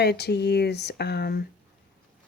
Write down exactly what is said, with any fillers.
I decided to use um,